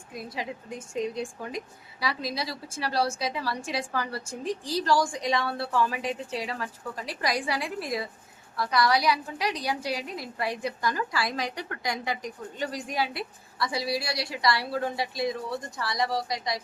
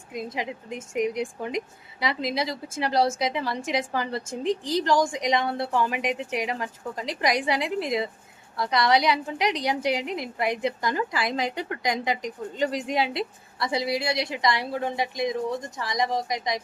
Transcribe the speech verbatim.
Screen shot అయితే తీసి save చేసుకోండి. నాకు నిన్న చూపించిన బ్లౌజ్కి అయితే మంచి రెస్పాన్స్ వచ్చింది. ఈ బ్లౌజ్ ఎలా ఉందో కామెంట్ అయితే చేయడం మర్చిపోకండి. ప్రైస్ అనేది మీరు కావాలి అనుకుంటే డిఎం చేయండి, నేను ప్రైస్ చెప్తాను. టైం అయితే ఇప్పుడు టెన్ థర్టీ ఫుల్ బిజీ అండి, అసలు వీడియో చేసే టైం కూడా ఉండట్లేదు. రోజు చాలా వర్క్ అయితే